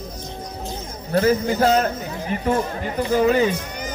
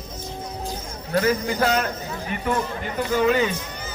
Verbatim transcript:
Naresh Misal, जितू जितू गवळी